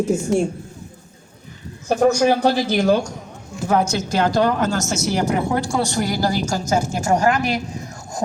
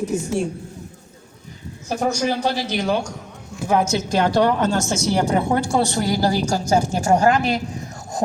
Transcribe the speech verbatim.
Пісні. Запрошуємо понеділок, двадцять п'ятого, Анастасія Приходько у своїй новій концертній програмі